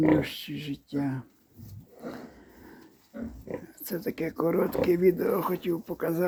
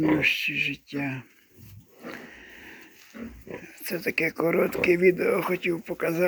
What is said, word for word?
Нощі життя. Це таке коротке відео хотів показати.